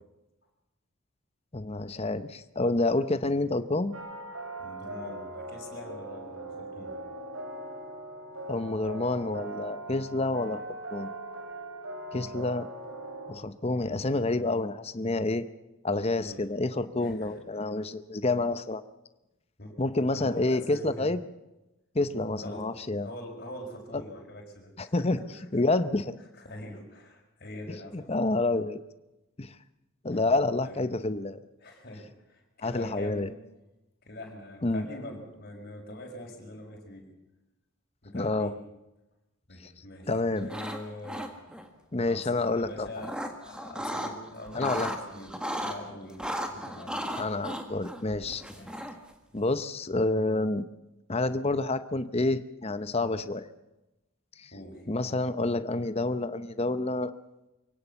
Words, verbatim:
انا مش عارف، اقول ده، اقول كده تاني اللي انت قلتهم. مدرمان كسلة ولا خرطوم؟ ام درمان ولا كسلة ولا خرطوم؟ كسلة وخرطوم، هي اسامي غريبة قوي، انا حاسس ان هي ايه، الغاز كده، ايه خرطوم ده؟ مش انا مش مش جاي معايا الصراحة. ممكن مثلا ايه، بس كسلة كده. طيب. كسلة مثلا، ما غلط. اعرفش يعني. هو ال- هو الخرطوم اللي ما عجبكش ده. بجد. ايوه، هي دي يا العفو. نهار أبيض. ده قال الله حكايته في الحاجات اللي كده حوالينا. كام؟ كده احنا امم. متعادلين برضه، ما ما انت وقعت نفس اللي انا وقعت فيه كده. اه. متعادلين. طيب ماشي. تمام. أه... ماشي، خلاص انا يلا يا اقول لك طب حاجة. باشا. اسأل، انا اقول ولا انت؟ اسأل لا قول، انت اللي عليك. انا انا دوري، ماشي. بص، آم، الحاجة دي برضو هتكون ايه يعني، صعبة شوية. قول. مثلا اقول لك انهي دولة، انهي دولة.